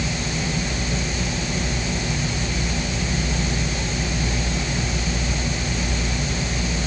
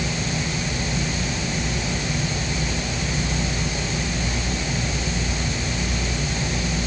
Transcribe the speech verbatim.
(no speech)